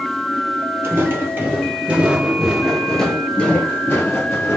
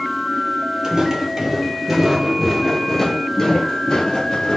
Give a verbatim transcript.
(no speech)